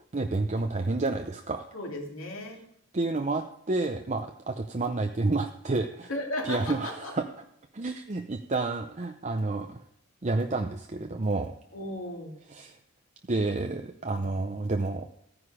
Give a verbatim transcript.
ね、勉強も大変じゃないですか。そうですね。っていうのもあって、まあ、あとつまんないっていうのもあって、ピアノは一旦、あの、やめたんですけれども、おお。で、あの、でも、